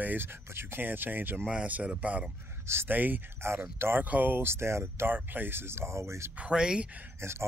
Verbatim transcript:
ways, but you can't change your mindset about them. Stay out of dark holes, stay out of dark places. Always pray and